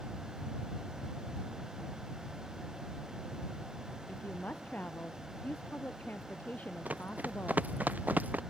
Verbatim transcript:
If you must travel, use public transportation if possible.